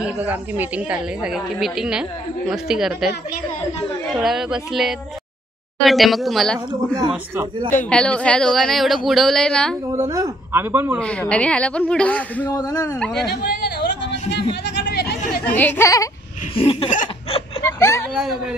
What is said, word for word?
ही बघा आमची मीटिंग चालली, सगळ्यांची मीटिंग नाही, मस्ती करतायत. थोडा वेळ बसलेत. वाटते मग तुम्हाला? हॅलो, ह्या दोघांना एवढं बुडवलंय ना, आम्ही पण बुडवलं आणि ह्याला पण बुडव. हे काय